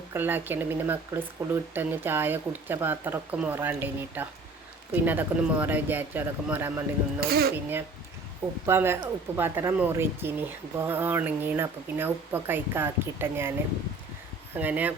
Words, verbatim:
കുക്കറിലാക്കിയാണ്ട് പിന്നെ മക്കൾ സ്കൂൾ വിട്ടെന്ന് ചായ കുടിച്ച പാത്രമൊക്കെ മോറാണ്ടേനി കേട്ടോ. പിന്നെ അതൊക്കെ ഒന്ന് മോറാൻ വിചാരിച്ചു. അതൊക്കെ മോറാൻ വേണ്ടി നിന്നു. പിന്നെ ഉപ്പ ഉപ്പ് പാത്രം മോറി വെച്ചിനി. അപ്പോൾ ഉണങ്ങിയാണ്. അപ്പോൾ പിന്നെ ഉപ്പൊക്കെ അതിക്കാക്കിയിട്ട ഞാൻ അങ്ങനെ